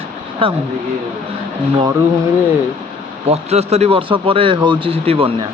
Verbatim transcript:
ମରୁଭୂମିରେ ପଞ୍ଚସ୍ତରୀ ବର୍ଷ ପରେ ହେଉଛି ସେଠି ବନ୍ୟା।